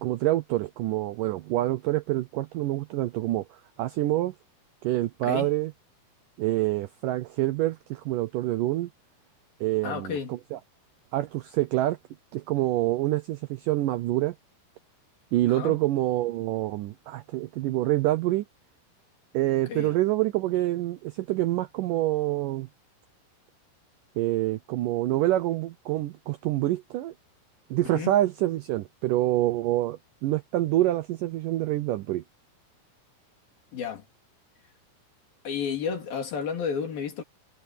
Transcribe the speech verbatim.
como tres autores, como, bueno, cuatro autores, pero el cuarto no me gusta tanto, como Asimov, que es el Ok. padre, eh, Frank Herbert, que es como el autor de Dune, eh, Ah, ok. ¿cómo se llama? Arthur C. Clarke, que es como una ciencia ficción más dura, y el otro Ajá. como, ah, este, este tipo, Ray Bradbury, eh, Ok. pero Ray Bradbury como que mm, es cierto que es más como, eh, como novela con- con- costumbrista, Ujú. disfrazada de ciencia ficción, pero no es tan dura la ciencia ficción de Ray Bradbury. Ya. Oye, yo, o sea, hablando de Dune, me he visto